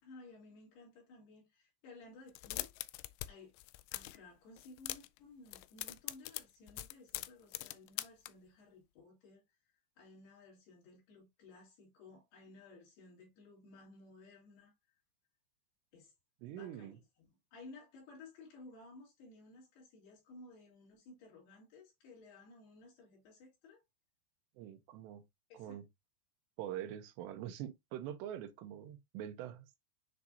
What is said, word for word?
Ay, a mí me encanta también. Y hablando de Clue, hay, acá consigo un, un- un montón de versiones de esos juegos. O sea, hay una versión de Harry Potter, hay una versión del Club clásico, hay una versión de Club más moderna. Es Sí, bacanísimo. Hay una, ¿te acuerdas que el que jugábamos tenía unas casillas como de unos interrogantes que le daban a uno unas tarjetas extra? sí, como Ese, con poderes o algo así. Pues no poderes, como ventajas.